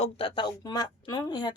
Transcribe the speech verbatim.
pagtataugma no ihat